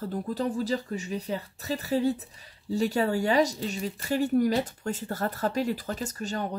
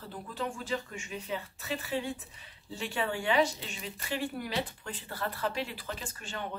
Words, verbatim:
Donc autant vous dire que je vais faire très très vite les quadrillages et je vais très vite m'y mettre pour essayer de rattraper les trois cases que j'ai en retard.